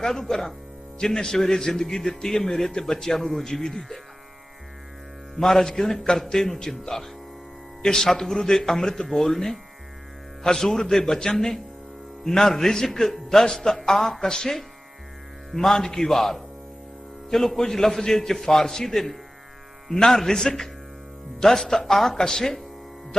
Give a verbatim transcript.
कादू करा जिन्हें सवेरे जिंदगी दी है मेरे ते बच्चों को रोजी भी दे देगा। महाराज कहते करते नू चिंता है। ये सतगुरु दे अमृत बोल ने, हजूर दे बचन ने। ना रिज़्क दस्त आ कसे मांझ की वार। चलो कुछ लफ्ज़ च फारसी दे ने। ना रिज़्क दस्त आ कसे